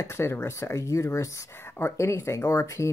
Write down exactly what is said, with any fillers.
a clitoris, a uterus, or anything, or a penis.